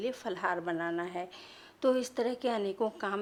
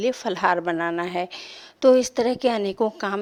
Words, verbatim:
लिए फलाहार बनाना है। तो इस तरह के अनेकों काम